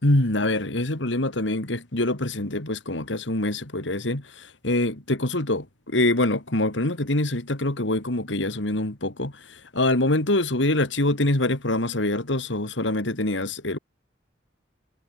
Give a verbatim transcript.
Mm, a ver, ese problema también que yo lo presenté pues como que hace un mes se podría decir. Eh, te consulto, eh, bueno, como el problema que tienes ahorita creo que voy como que ya asumiendo un poco. Al momento de subir el archivo, ¿tienes varios programas abiertos o solamente tenías el...